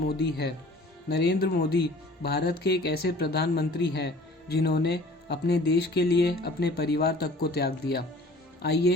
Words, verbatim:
मोदी है। नरेंद्र मोदी भारत के एक ऐसे प्रधानमंत्री हैं जिन्होंने अपने देश के लिए अपने परिवार तक को त्याग दिया। आइए